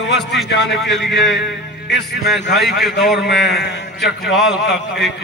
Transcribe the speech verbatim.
university जाने के लिए इस महंगाई के दौर में चकवाल तक एक